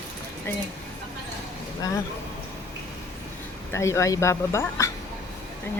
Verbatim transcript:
Ayan. Diba? Tayo ay bababa. Ayan.